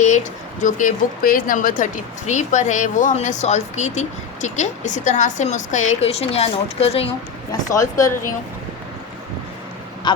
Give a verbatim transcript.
Eight जो कि book page number thirty three पर है वो हमने सॉल्व की थी। ठीक है, इसी तरह से मैं उसका एक क्वेश्चन यहाँ नोट कर रही हूँ, यहाँ सॉल्व कर रही हूँ।